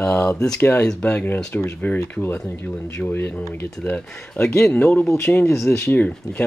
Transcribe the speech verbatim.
Uh, this guy, his background story is very cool. I think you'll enjoy it when we get to that. Again, notable changes this year. You kind